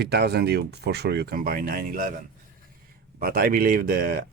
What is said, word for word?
thousand, you for sure you can buy nine eleven. But I believe the